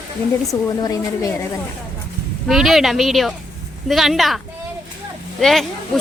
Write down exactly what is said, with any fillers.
ഇതിൻ്റെ ഒരു സുഖം എന്ന് പറയുന്നത് വേറെ തന്നെ. വീഡിയോ ഇടാം, വീഡിയോ ഇത് കണ്ടാ.